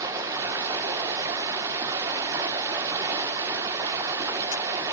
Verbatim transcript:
(no speech)